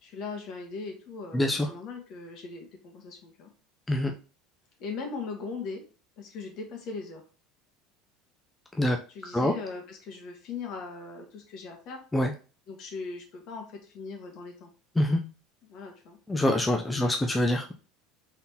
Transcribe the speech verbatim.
Je suis là, je viens aider et tout, Bien heu, c'est sûr. normal que j'ai des des compensations, tu vois? Mmh mh. Et même on me grondait parce que j'ai dépassé les heures. Je disais, D'accord. heu: «Parce que je veux finir, heu, tout ce que j'ai à faire, Ouais. donc je je peux pas en fait finir, heu, dans les temps». Mmh mh. Voilà, tu vois? Je vois je vois je vois ce que tu veux dire.